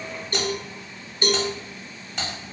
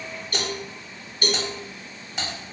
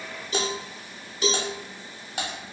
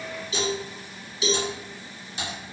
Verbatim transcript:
(no speech)